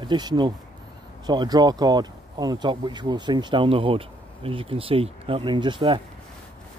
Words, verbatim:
additional sort of draw cord on the top which will cinch down the hood, as you can see happening just there.